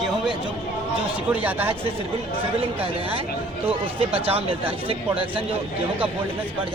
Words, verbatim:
गेहूँ में जो जो सिकुड़ जाता है, जिसे सिर्बिलिंग कह रहे हैं, तो उससे बचाव मिलता है, जिससे प्रोडक्शन जो गेहूँ का बोल्डनेस बढ़